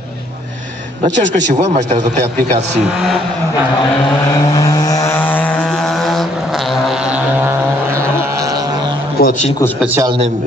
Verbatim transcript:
No ciężko się włamać teraz do tej aplikacji. Po odcinku specjalnym